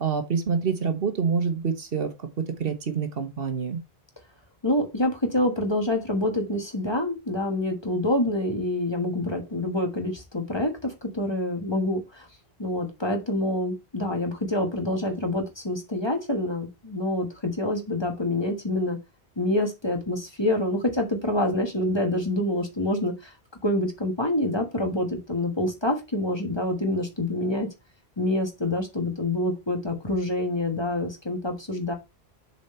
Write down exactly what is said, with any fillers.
а, присмотреть работу, может быть, э, в какой-то креативной компании? Ну, я бы хотела продолжать работать на себя. Да, мне это удобно, и я могу брать там любое количество проектов, которые могу. Вот, поэтому, да, я бы хотела продолжать работать самостоятельно, но вот хотелось бы, да, поменять именно место и атмосферу. Ну, хотя ты права, знаешь, иногда я даже думала, что можно в какой-нибудь компании, да, поработать там на полставки, может, да, вот именно чтобы менять место, да, чтобы там было какое-то окружение, да, с кем-то обсуждать.